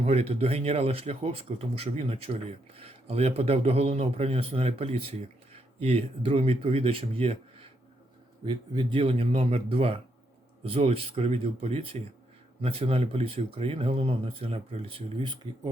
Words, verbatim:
говорити до генерала Шляховського, тому що він очолює, але я подав до Головного управління національної поліції, і другим відповідачем є відділення номер два Золочівського відділу поліції Національної поліції України, Головного національної поліції Львівської області.